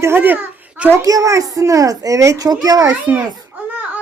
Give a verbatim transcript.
Hadi hadi. Çok yavaşsınız. Evet çok yavaşsınız.